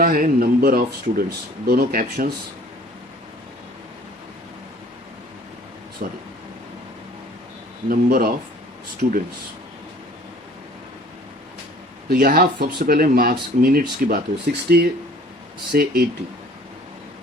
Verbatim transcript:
है number of students, दोनों captions, sorry number of students. तो यहाँ सबसे पहले मार्क्स मिनट्स की बात हो, सिक्सटी से एटी,